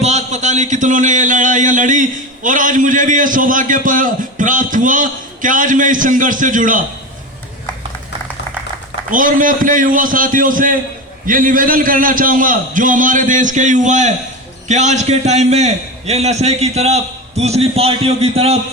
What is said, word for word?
बाद पता नहीं कितनों ने ये लड़ाइयाँ लड़ी और आज मुझे भी ये सौभाग्य प्राप्त हुआ कि आज मैं इस संघर्ष से जुड़ा। और मैं अपने युवा साथियों से ये निवेदन करना चाहूँगा, जो हमारे देश के युवा है, कि आज के टाइम में ये नशे की तरफ, दूसरी पार्टियों की तरफ